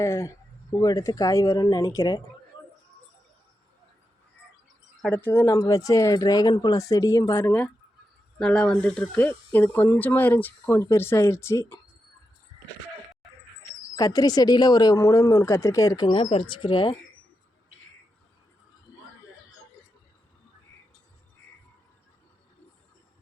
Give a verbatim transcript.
பூ எடுத்து காய் வரும்னு நினைக்கிறேன். அடுத்தது நம்ம வச்ச ட்ராகன் பழ செடியும் பாருங்கள் நல்லா வந்துட்டுருக்கு. இது கொஞ்சமாக இருந்துச்சு, கொஞ்சம் பெருசாகிருச்சு. கத்திரி செடியில் ஒரு மூணு மூணு கத்திரிக்காய் இருக்குங்க, பறிச்சுக்கிறேன்.